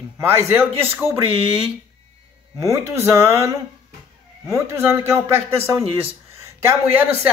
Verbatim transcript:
Mas eu descobri, muitos anos, muitos anos que eu não presto atenção nisso, que a mulher não se